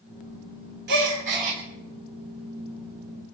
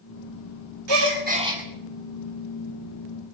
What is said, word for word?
(no speech)